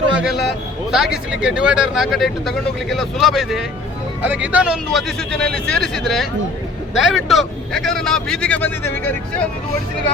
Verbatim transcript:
ಸಾಗಿಸಲಿಕ್ಕೆ ಡಿವೈಡರ್ ಆ ಕಡೆ ಇಟ್ಟು ತಗೊಂಡು ಹೋಗ್ಲಿಕ್ಕೆಲ್ಲ ಸುಲಭ ಇದೆ. ಅದಕ್ಕೆ ಇದನ್ನೊಂದು ಅಧಿಸೂಚನೆಯಲ್ಲಿ ಸೇರಿಸಿದ್ರೆ ದಯವಿಟ್ಟು, ಯಾಕಂದ್ರೆ ನಾವು ಬೀದಿಗೆ ಬಂದಿದ್ದೇವೆ ಈಗ ರಿಕ್ಷಾ ಓಡಿಸಲಿಕ್ಕೆ